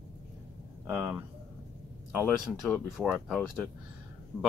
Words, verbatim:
Um, I'll listen to it before I post it.